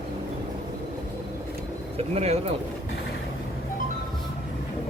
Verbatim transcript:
చెప్తున్నారు కదా